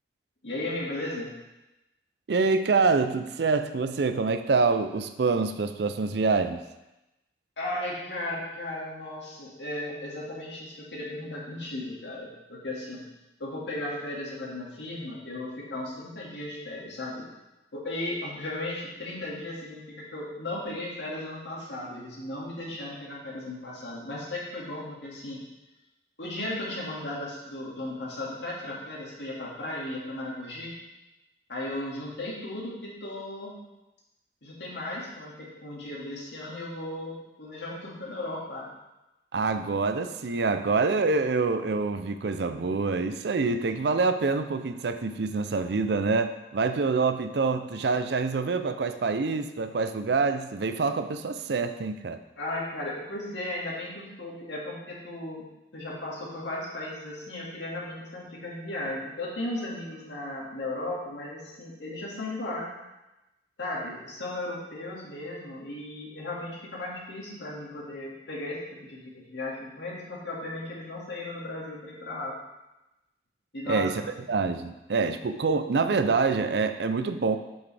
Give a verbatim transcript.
E aí, amigo, beleza? E aí, cara, tudo certo com você? Como é que tá o- os planos para as próximas viagens? Ai, cara, cara, nossa, é exatamente isso que eu queria perguntar contigo, cara. Porque assim, ó, eu vou pegar férias agora na firma, eu vou ficar uns trinta dias de férias, sabe? E, obviamente, trinta dias significa que eu não peguei férias ano passado. Eles não me deixaram pegar férias ano passado. Mas até que foi bom, porque assim, o dinheiro que eu tinha guardado assim, do, do ano passado pra tirar férias, que eu ia pra praia, eu ia pra Maragogi, aí eu juntei tudo e tô. Juntei mais com, aque- com o dinheiro desse ano e eu vou planejar um tour pela Europa. Agora sim, agora eu, eu, eu vi coisa boa. Isso aí, tem que valer a pena um pouquinho de sacrifício nessa vida, né? Vai para Europa, então. Tu Já, já resolveu para quais países, para quais lugares? Vem falar com a pessoa certa, hein, cara? Ai, cara, pois é, ainda bem que tu soube. É porque tu, tu já passou por vários países assim, eu queria realmente essas dicas de viagem. Eu tenho uns amigos na, na Europa, mas assim, eles já são de lá, sabe? São europeus mesmo, e realmente fica mais difícil para mim poder pegar esse tipo de dica de viagem com eles, porque obviamente eles não saíram do Brasil para ir para lá. E É, isso é nossa, verdade. É, tipo, com- na verdade, é, é muito bom.